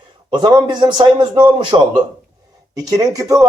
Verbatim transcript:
O zaman bizim sayımız ne olmuş oldu? ikinin küpü var.